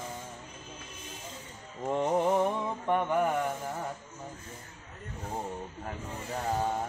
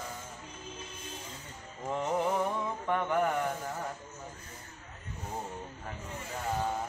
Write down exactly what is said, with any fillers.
ओ पवनात्मज ओ भनुरा